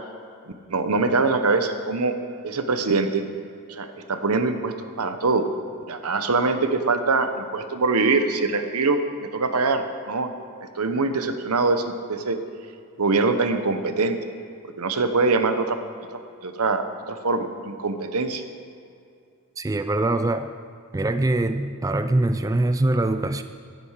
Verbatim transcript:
no, no me cabe en la cabeza cómo ese presidente, o sea, está poniendo impuestos para todo. Ya solamente que falta impuesto por vivir. Si respiro, me toca pagar. No, estoy muy decepcionado de ese, de ese gobierno tan incompetente, porque no se le puede llamar de otra, de otra, de otra, de otra forma, incompetencia. Sí, es verdad, o sea, mira que ahora que mencionas eso de la educación,